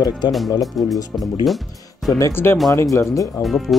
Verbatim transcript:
கரெக்டாக நம்மளால் pool use பண்ண முடியும். ஸோ நெக்ஸ்ட் டே மார்னிங்லேருந்து அவங்க பூல்